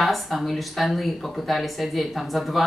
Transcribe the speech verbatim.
раз там или штаны попытались одеть там за два